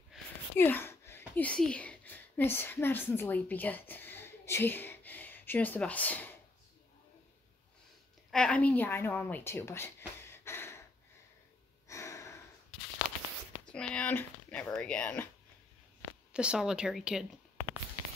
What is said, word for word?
Yeah, you see, Miss Madison's late because she she missed the bus. I, I mean, yeah, I know I'm late too, but man, never again. The solitary kid.